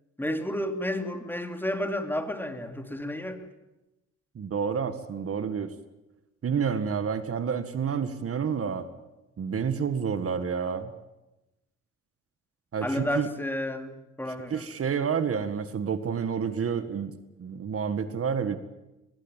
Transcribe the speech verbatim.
Mecbur, mecbur, mecbursa yapacaksın. Ne yapacaksın yani? Çok seçeneği yok. Doğru aslında, doğru diyorsun. Bilmiyorum ya, ben kendi açımdan düşünüyorum da beni çok zorlar ya. Ha, çünkü Halledersin. Problem çünkü yok. şey var ya, hani mesela dopamin orucu muhabbeti var ya, bir